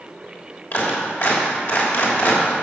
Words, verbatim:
(no speech)